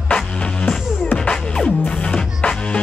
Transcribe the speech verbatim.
(no speech)